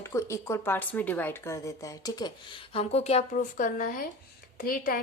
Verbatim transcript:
को equal parts में divide कर देता है। ठीक है, हमको क्या प्रूफ करना है, थ्री टाइम्स